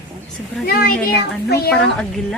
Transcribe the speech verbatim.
Sobrang ingay ng ano, parang agila.